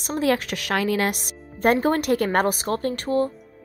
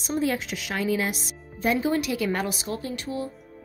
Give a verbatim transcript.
some of the extra shininess. Then go and take a metal sculpting tool